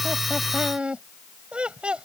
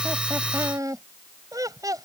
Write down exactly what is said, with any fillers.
(no speech)